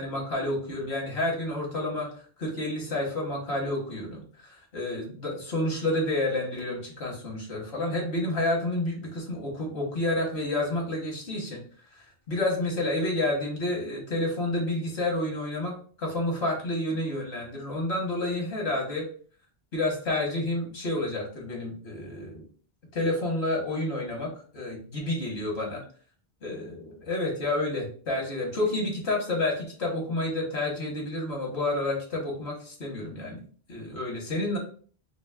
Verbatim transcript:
makale okuyorum. Yani her gün ortalama kırk elli sayfa makale okuyorum. Sonuçları değerlendiriyorum, çıkan sonuçları falan. Hep benim hayatımın büyük bir kısmı oku, okuyarak ve yazmakla geçtiği için biraz mesela eve geldiğimde telefonda bilgisayar oyunu oynamak kafamı farklı yöne yönlendirir. Ondan dolayı herhalde biraz tercihim şey olacaktır benim, e, telefonla oyun oynamak e, gibi geliyor bana. E, evet ya öyle tercih ederim. Çok iyi bir kitapsa belki kitap okumayı da tercih edebilirim ama bu aralar kitap okumak istemiyorum yani. E, öyle. Senin